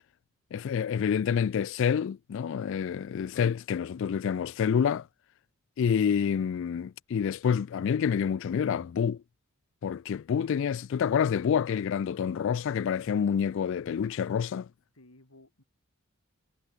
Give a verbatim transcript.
Evidentemente Cell, ¿no? Eh, Cell, que nosotros le decíamos célula. Y, y después, a mí el que me dio mucho miedo era Boo. Porque Boo tenía ese- ¿Tú te acuerdas de Boo, aquel grandotón rosa que parecía un muñeco de peluche rosa? Sí, Bu-